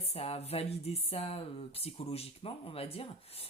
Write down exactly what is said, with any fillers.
à valider ça euh, psychologiquement, on va dire.